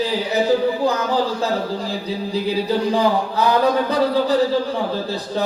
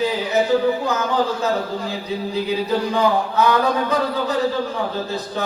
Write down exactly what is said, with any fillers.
এতটুকু আমল তার দুনিয়ার জিন্দেগীর জন্য, আলমে বারজাখের জন্য যথেষ্ট।